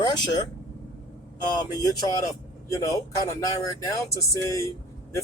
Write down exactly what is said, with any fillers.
pressure, um, and you try to, you know, kind of narrow it down to say,